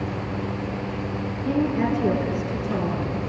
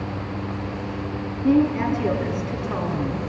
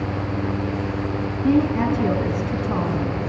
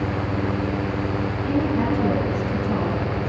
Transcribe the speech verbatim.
Please enter your visitor toll.